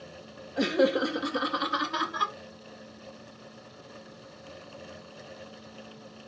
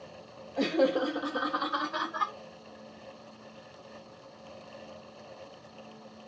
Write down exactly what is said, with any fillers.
(no speech)